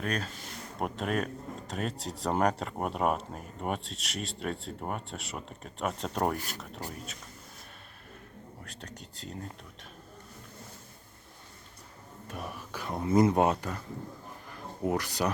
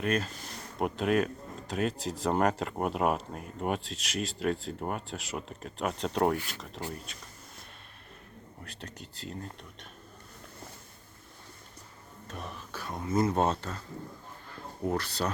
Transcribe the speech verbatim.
по три тридцять за метр квадратний. двадцять шість тридцять два, це що таке? А, це троєчка, троєчка. Ось такі ціни тут. Так, Мінвата, Урса.